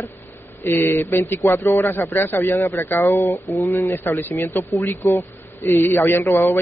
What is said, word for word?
Eh, veinticuatro horas atrás habían atracado un establecimiento público y habían robado